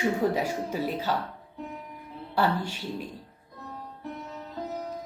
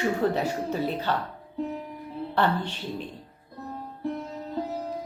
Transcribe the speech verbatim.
শুভ দাশগুপ্তর লেখা আমি সেই মেয়ে।